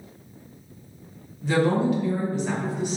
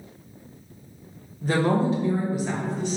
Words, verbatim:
The moment Mary was out of the